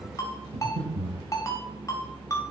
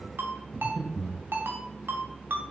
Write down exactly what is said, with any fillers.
(no speech)